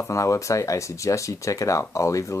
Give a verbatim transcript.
on our website. I suggest you check it out. I'll leave the